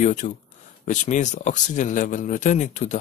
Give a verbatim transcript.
C O two, which means the oxygen level returning to the